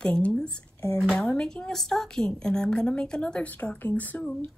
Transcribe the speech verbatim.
things, and now I'm making a stocking, and I'm gonna make another stocking soon.